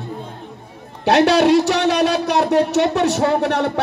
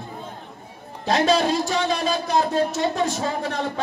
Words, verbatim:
ਕਹਿੰਦਾ ਰੀਚਾਂ ਲਾਲਾ ਕਰਦੇ ਚੋਬਰ ਸ਼ੌਂਕ ਨਾਲ